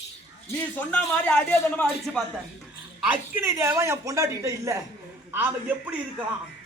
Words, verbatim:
நீ சொன்ன மாதிரி அதே தனமா அடிச்சு பார்த்தேன். அக்கினி தேவன் என் பொண்டாட்டிகிட்ட இல்ல. அவன் எப்படி இருக்கான்